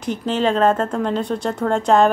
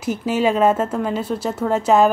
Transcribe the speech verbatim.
ठीक नहीं लग रहा था, तो मैंने सोचा थोड़ा चाय